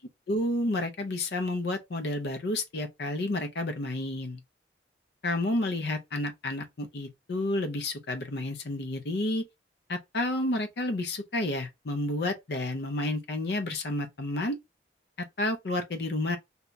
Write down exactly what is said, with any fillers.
Itu mereka bisa membuat model baru setiap kali mereka bermain. Kamu melihat anak-anakmu itu lebih suka bermain sendiri atau mereka lebih suka ya membuat dan memainkannya bersama teman atau keluarga di rumah?